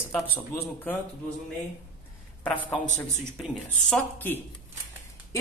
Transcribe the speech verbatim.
tá, pessoal? Duas no canto, duas no meio, para ficar um serviço de primeira. Só que